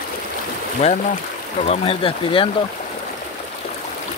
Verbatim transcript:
Bueno, lo vamos a ir despidiendo.